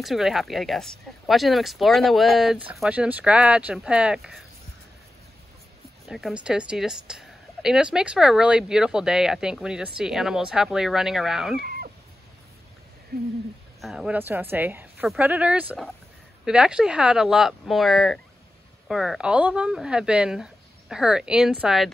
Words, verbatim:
Makes me really happy, I guess. Watching them explore in the woods, watching them scratch and peck. There comes Toasty. Just, you know, this makes for a really beautiful day, I think, when you just see animals happily running around. Uh, what else do I want to say? For predators, we've actually had a lot more, or all of them have been hurt inside